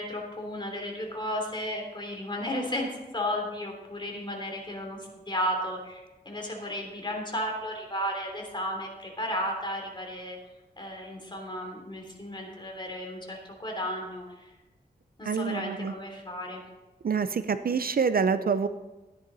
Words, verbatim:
troppo una delle due cose e poi rimanere senza soldi oppure rimanere che non ho studiato. Invece vorrei bilanciarlo, arrivare ad esame preparata, arrivare eh, insomma mensilmente ad avere un certo guadagno. Non so veramente Allora come fare. no, si capisce dalla tua vo